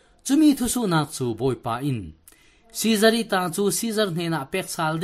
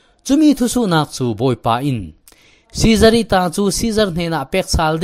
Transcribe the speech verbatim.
chumi thusu nak chu boipa in Caesar ta chu Caesar hne na pek sal